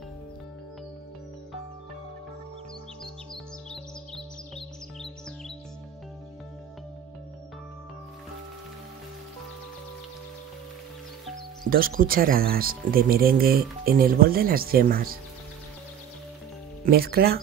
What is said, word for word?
Dos cucharadas de merengue en el bol de las yemas. Mezcla